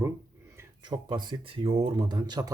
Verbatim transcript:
Çok basit, yoğurmadan çatal